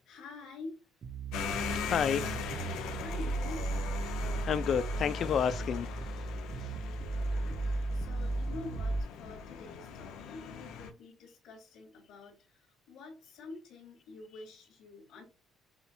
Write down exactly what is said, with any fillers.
Hi, Hi, how are you? I'm good. Thank you for asking. So, you know what, for today's topic, we will be discussing about what's something you wish you